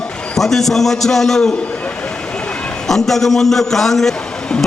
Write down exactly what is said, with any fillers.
పది సంవత్సరాలు అంతకుముందు కాంగ్రెస్